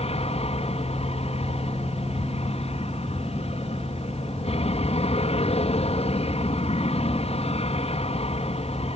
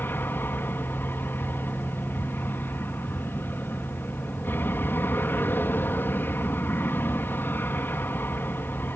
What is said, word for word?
(no speech)